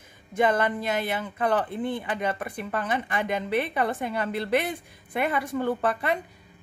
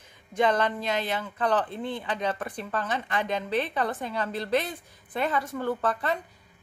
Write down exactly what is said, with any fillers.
jalannya yang kalau ini ada persimpangan A dan B, kalau saya ngambil B, saya harus melupakan